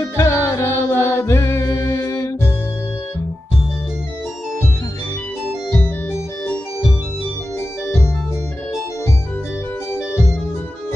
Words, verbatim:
karaladı.